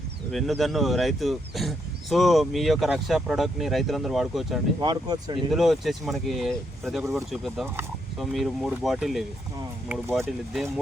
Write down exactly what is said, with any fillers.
వెన్నుదన్ను రైతు. సో మీ యొక్క రక్ష ప్రోడక్ట్ని రైతులందరూ వాడుకోవచ్చు అండి. వాడుకోవచ్చు. ఇందులో వచ్చేసి మనకి ప్రతి ఒక్కరు కూడా చూపిద్దాం. సో మీరు మూడు బాటిల్ ఇవి మూడు బాటిల్ ఇద్దే